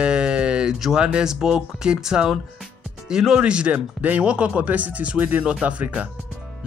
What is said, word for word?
uh, Johannesburg, Cape Town, e no reach them. Then you wan come compare cities wey dey North Africa.